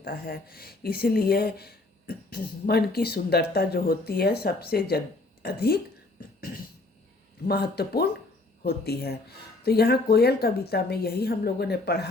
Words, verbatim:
होता है। इसलिए मन की सुंदरता जो होती है सबसे अधिक महत्वपूर्ण होती है। तो यहाँ कोयल कविता में यही हम लोगों ने पढ़ा।